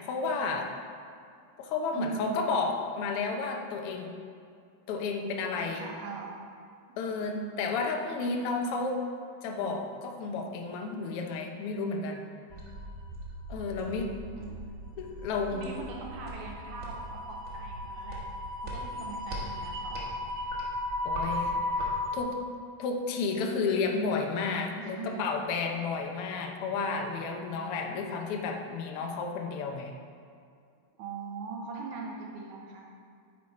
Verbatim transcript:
เพราะว่าเพราะว่าเหมือนเขาก็บอกมาแล้วว่าตัวเองตัวเองเป็นอะไรเออแต่ว่าถ้าพรุ่งนี้น้องเขาจะบอกก็คงบอกเองมั้งหรือยังไงไม่รู้เหมือนกันเออเราไม่เรามีคนจะต้องพาไปเลี้ยงข้าวเขาปลอบใจแล้วแหละเขาจะมีกำลังใจในการต่อโอ้ยทุกทุกทีก็คือเลี้ยงบ่อยมากกระเป๋าแบนบ่อยมากเพราะว่าเลี้ยงน้องแหละด้วยความที่แบบมีน้องเขาคนเดียวไง